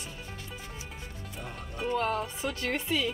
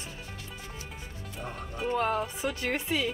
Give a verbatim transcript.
Wow, so juicy.